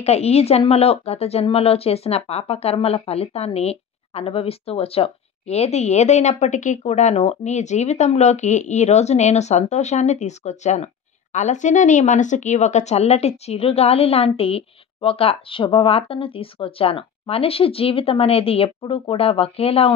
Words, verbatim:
ఇక ఈ జన్మలో గత జన్మలో చేసిన పాపకర్మల ఫలితాన్ని అనుభవిస్తూ వచ్చావు. ఏది ఏదైనప్పటికీ కూడాను నీ జీవితంలోకి ఈరోజు నేను సంతోషాన్ని తీసుకొచ్చాను. అలసిన నీ మనసుకి ఒక చల్లటి చిరుగాలి లాంటి ఒక శుభవార్తను తీసుకొచ్చాను. మనిషి జీవితం అనేది ఎప్పుడూ కూడా ఒకేలా